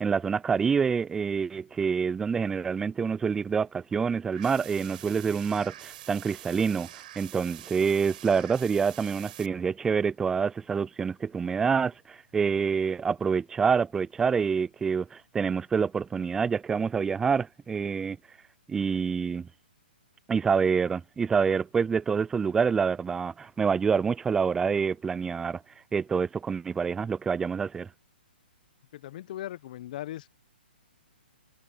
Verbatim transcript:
en la zona Caribe, eh, que es donde generalmente uno suele ir de vacaciones al mar, eh, no suele ser un mar tan cristalino. Entonces, la verdad sería también una experiencia chévere todas estas opciones que tú me das, eh, aprovechar, aprovechar eh, que tenemos pues la oportunidad ya que vamos a viajar eh, y, y saber y saber pues de todos estos lugares, la verdad me va a ayudar mucho a la hora de planear eh, todo esto con mi pareja, lo que vayamos a hacer. Lo que también te voy a recomendar es